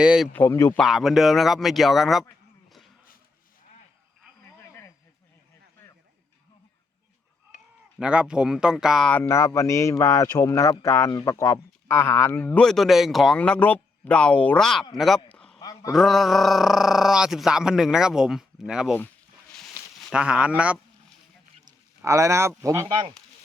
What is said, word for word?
เอ้ยผมอยู่ป่าเหมือนเดิมนะครับไม่เกี่ยวกันครับนะครับผมต้องการนะครับวันนี้มาชมนะครับการประกอบอาหารด้วยตัวเองของนักรบเดาราบนะครับราสิบสามพันหนึ่งนะครับผมนะครับผมทหารนะครับอะไรนะครับผม